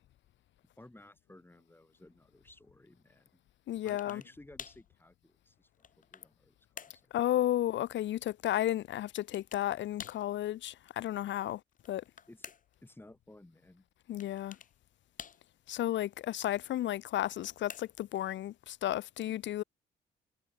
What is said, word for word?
Our math program, though, is another story, man. Yeah. I actually got to say calculus is probably the hardest class. Oh, okay, you took that. I didn't have to take that in college. I don't know how, but... It's, it's not fun, man. Yeah. So, like, aside from, like, classes, 'cause that's, like, the boring stuff, do you do